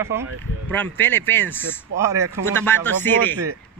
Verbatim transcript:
From? From Philippines, Cotabato City.